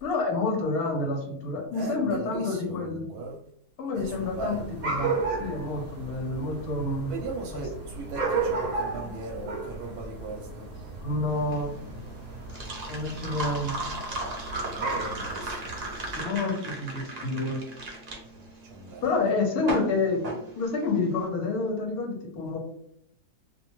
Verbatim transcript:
Però è molto grande la struttura, mi È sembra tanto bellissimo tipo il... comunque. Come mi È sembra tanto tipo il stupendo. bar, sì, è molto bello, è molto... Vediamo se sui tetti c'è qualche bandiera o qualche roba di questa. No, non è più molto suggestivo. Però è, sembra che... Lo sai che mi ricorda? Te lo ricordi tipo un...